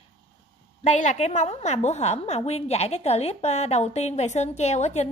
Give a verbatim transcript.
Đây là cái móng mà bữa hổm mà Quyên dạy cái clip đầu tiên về sơn treo ở trên